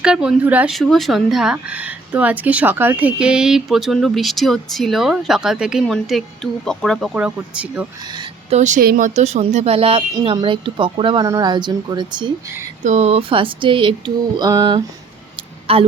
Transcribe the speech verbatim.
নমস্কার বন্ধুরা, শুভ সন্ধ্যা। তো আজকে সকাল থেকেই প্রচণ্ড বৃষ্টি হচ্ছিল, সকাল থেকেই মনটা একটু পকোড়া পকোড়া করছিল। তো সেই মতো সন্ধেবেলা আমরা একটু পকোড়া বানানোর আয়োজন করেছি। তো ফার্স্টে একটু আলু